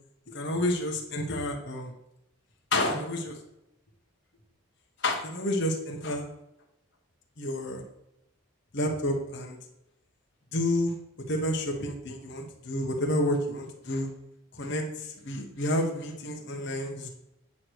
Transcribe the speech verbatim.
You can always just enter. Um, you can always just you can always just enter your laptop and do whatever shopping thing you want to do, whatever work you want to do. Connect. We we have meetings online.